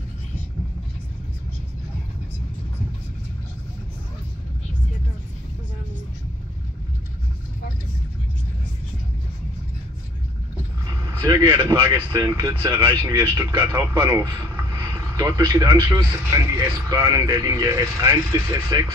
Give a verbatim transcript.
Sehr geehrte Fahrgäste, in Kürze erreichen wir Stuttgart Hauptbahnhof. Dort besteht Anschluss an die S-Bahnen der Linie S eins bis S sechs.